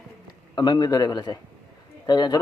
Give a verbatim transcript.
মেমকে ধরে ফেলেছে। তাই